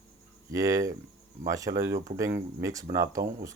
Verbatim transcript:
ये माशाल्लाह जो पुडिंग मिक्स बनाता हूँ उस